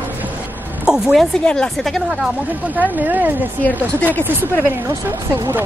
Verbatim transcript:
Os voy a enseñar la seta que nos acabamos de encontrar en medio del desierto. Eso tiene que ser súper venenoso, seguro.